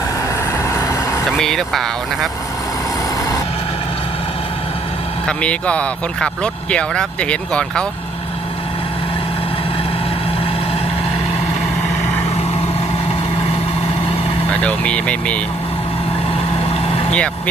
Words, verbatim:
จะมีหรือเปล่านะครับถ้ามีก็คนขับรถเกี่ยวนะครับจะเห็นก่อนเขาเดี๋ยวมีไม่มีเงียบ